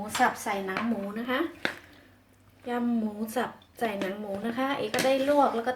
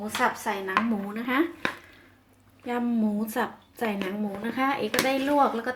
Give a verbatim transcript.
หมูสับใส่หนังหมูนะคะยำหมูสับใส่หนังหมูนะคะเอก็ได้ลวกแล้วก็